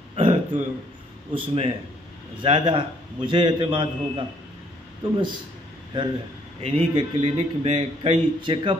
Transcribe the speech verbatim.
तो उसमें ज़्यादा मुझे एतमाद होगा। तो बस फिर इन्हीं के क्लिनिक में कई चेकअप